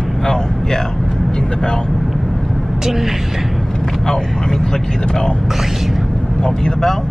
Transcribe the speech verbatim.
Oh, yeah. Ding the bell. Ding. Oh, I mean clicky the bell. Clicky. Clicky the bell?